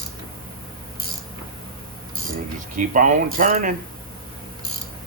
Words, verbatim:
And just keep on turning.